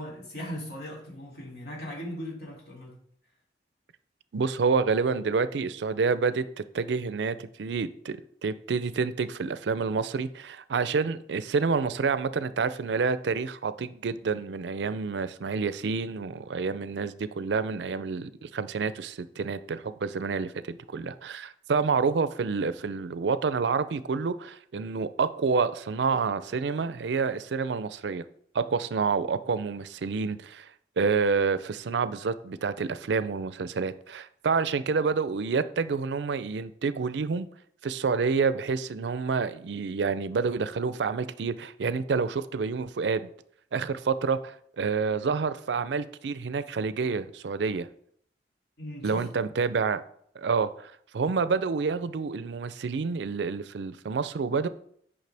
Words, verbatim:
السياحه للسعوديه اكتر منهم فيلم، يعني انا كان عاجبني الجزء التاني اكتر منه. بص، هو غالبا دلوقتي السعودية بدأت تتجه إن هي تبتدي ت- تبتدي تنتج في الأفلام المصري، عشان السينما المصرية عامة أنت عارف إن لها تاريخ عتيق جدا من أيام إسماعيل ياسين وأيام الناس دي كلها، من أيام الخمسينات والستينات، الحقبة الزمنية اللي فاتت دي كلها. فمعروفة في ال... في الوطن العربي كله إنه أقوى صناعة سينما هي السينما المصرية، أقوى صناعة وأقوى ممثلين آه، في الصناعة بالذات بتاعت الأفلام والمسلسلات. فعلشان كده بدأوا يتجهوا إن هم ينتجوا ليهم في السعودية، بحيث إن هم ي- يعني بدأوا يدخلوهم في أعمال كتير. يعني أنت لو شفت بيومي فؤاد آخر فترة، آه، ظهر في أعمال كتير هناك خليجية سعودية، امم لو أنت صح. متابع. اه فهم بدأوا ياخدوا الممثلين اللي اللي في في مصر، وبدأوا